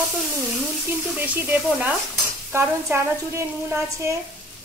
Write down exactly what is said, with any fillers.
মতো নুন নুন কিন্তু বেশি দেব না, কারণ চানাচুরে নুন আছে,